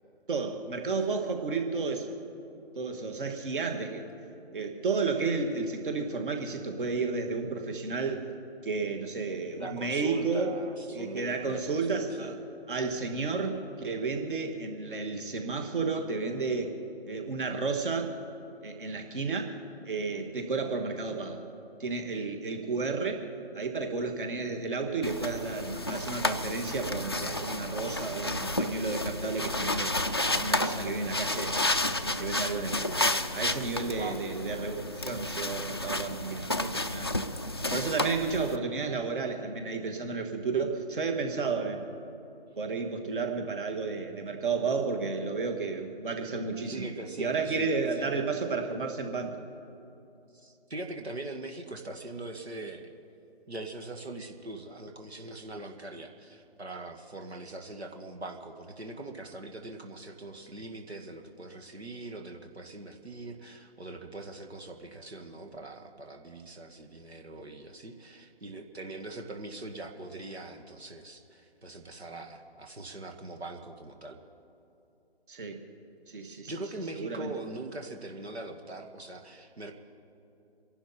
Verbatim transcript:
Todo. Mercado Pago va a cubrir todo eso. Todo eso. O sea, es gigante. Eh, todo lo que es el, el sector informal, que esto puede ir desde un profesional que, no sé, la un médico que, que da consultas, a, al señor que vende en el semáforo, te vende eh, una rosa eh, en la esquina, eh, te cobra por Mercado Pago. Tienes el, el cu erre ahí para que vos lo escanees desde el auto y le puedas dar, hacer una transferencia por, no sé, una rosa o un pañuelo descartable que tiene una persona que vive en la calle que vende algo en el mundo. A ese nivel de, de, de revolución llegó Mercado Pago. Por eso también hay muchas oportunidades laborales también ahí pensando en el futuro. Yo había pensado en poder ir postularme para algo de, de Mercado Pago porque lo veo que va a crecer muchísimo. Sí, sí, y ahora sí, quiere sí, dar el paso para formarse en banco. Fíjate que también en México está haciendo ese, ya hizo esa solicitud a la Comisión Nacional Bancaria para formalizarse ya como un banco, porque tiene como que hasta ahorita tiene como ciertos límites de lo que puedes recibir o de lo que puedes invertir o de lo que puedes hacer con su aplicación, ¿no? Para, para divisas y dinero y así. Y teniendo ese permiso ya podría entonces pues empezar a, a funcionar como banco como tal. Sí, sí, sí. Yo sí, creo que sí, en México nunca se terminó de adoptar, o sea,